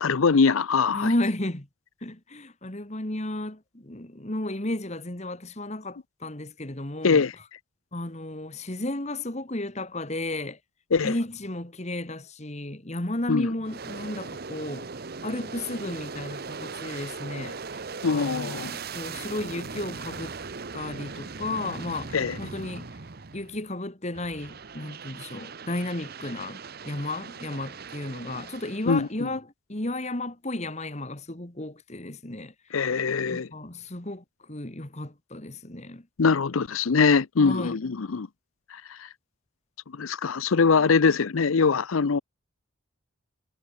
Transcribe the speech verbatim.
アルバニア、ああ、はい。はい。アルバニアのイメージが全然私はなかったんですけれども、ええ、あの、自然がすごく豊かで、ええ、ビーチも綺麗だし、山うん、並みもなんだかこう、アルプス群みたいな形でですね、あの、こう白い雪をかぶったりとか、まあ、ええ、本当に雪かぶってない、なんて言うんでしょう、ダイナミックな山、山っていうのが、ちょっと岩、うん、うん、岩、岩山っぽい山々がすごく多くてですね、なんええ、かすごく良かったですね。なるほどですね。うん、うん、うん、はい。うん。そうですか。それはあれですよね。要は、あの、